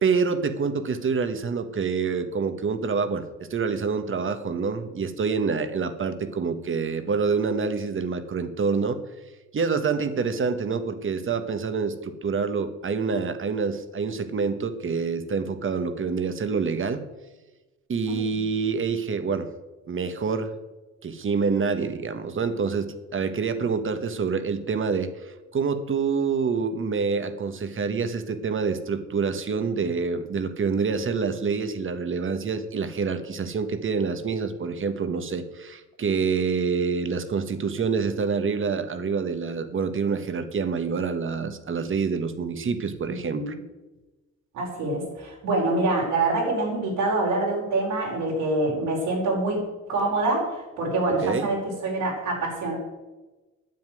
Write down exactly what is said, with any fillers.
pero te cuento que estoy realizando que como que un trabajo, bueno, estoy realizando un trabajo, ¿no? Y estoy en la, en la parte como que, bueno, de un análisis del macroentorno. Y es bastante interesante, ¿no? Porque estaba pensando en estructurarlo. Hay una, hay unas, hay un segmento que está enfocado en lo que vendría a ser lo legal. Y e dije, bueno, mejor que gime nadie, digamos, ¿no? Entonces, a ver, quería preguntarte sobre el tema de cómo tú me aconsejarías este tema de estructuración de, de lo que vendría a ser las leyes y las relevancias y la jerarquización que tienen las mismas. Por ejemplo, no sé, que las constituciones están arriba, arriba de la, bueno, tiene una jerarquía mayor a las, a las leyes de los municipios, por ejemplo. Así es. Bueno, mira, la verdad que me has invitado a hablar de un tema en el que me siento muy cómoda, porque bueno, Ok, ya sabes que soy una apasionada